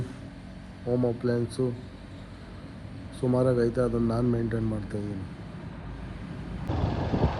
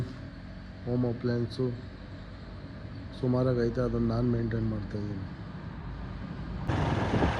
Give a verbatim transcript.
Home ಅಪ್ಲಯನ್ಸು ಸುಮಾರಾಗಿ ಐತೆ, ಅದನ್ನು ನಾನು ಮೇಂಟೈನ್ ಮಾಡ್ತಾಯಿದ್ದೀನಿ.